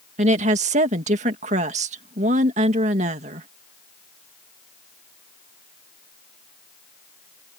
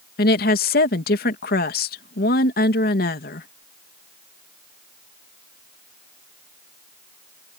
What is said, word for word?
And it has seven different crusts, one under another.